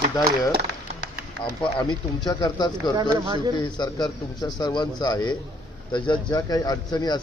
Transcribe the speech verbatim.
विधायक आम्ही तुमच्याकरताच करतोय. शेवटी हे सरकार तुमच्या सर्वांचं आहे. त्याच्यात ज्या काही अडचणी